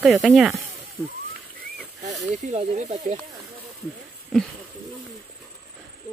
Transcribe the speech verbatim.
Cái cả nhà. Ừ.